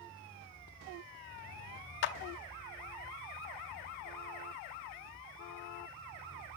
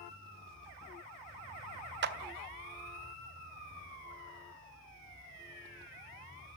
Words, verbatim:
(no speech)